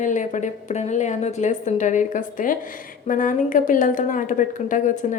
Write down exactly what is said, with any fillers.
లేపడు ఎప్పుడైనా లే అని వదిలేస్తుంటాడు. ఇక్కడికి వస్తే మా నాన్న ఇంకా పిల్లలతో ఆట పెట్టుకుంటా కూర్చున్నాడు.